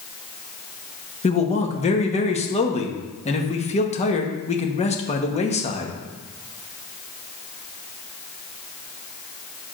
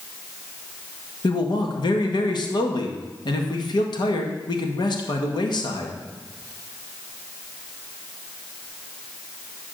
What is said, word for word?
We will walk very, very slowly, and if we feel tired, we can rest by the wayside.